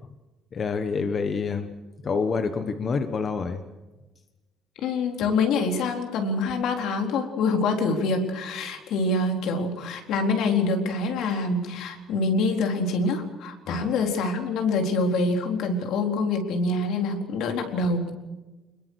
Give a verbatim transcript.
À, vậy vậy à, cậu qua được công việc mới được bao lâu rồi? Ừm, tớ mới nhảy sang tầm hai ba tháng thôi, vừa qua thử việc. Thì ờ, kiểu làm bên này thì được cái là mình đi giờ hành chính á, tám giờ sáng năm giờ chiều về, không cần phải ôm công việc về nhà nên là cũng đỡ nặng đầu.